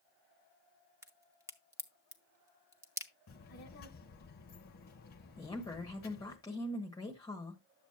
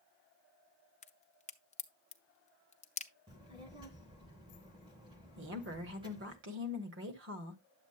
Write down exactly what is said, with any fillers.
I don't know. The emperor had them brought to him in the great hall,